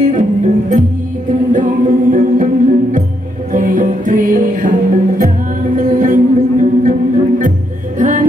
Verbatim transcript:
Hãy subscribe